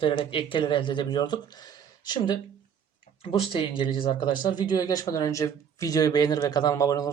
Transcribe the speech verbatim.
vererek ek gelir elde edebiliyorduk. Şimdi bu siteyi inceleyeceğiz arkadaşlar. Videoya geçmeden önce videoyu beğenir ve kanalıma abone olursanız